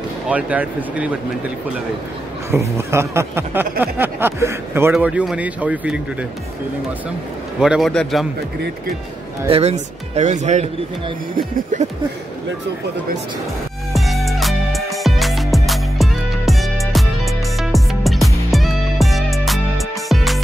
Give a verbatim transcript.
All tired physically but mentally full awake. What about you, Manish? How are you feeling today? Feeling awesome. What about that drum? A great kit. I Evans, got, Evans I head. Everything I need. Let's hope for the best.